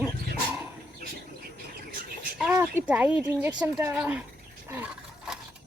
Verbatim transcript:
কি টাইট ইঞ্জেকশনটা।